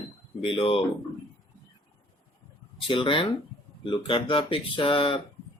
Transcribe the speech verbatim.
below. Children, look at the picture.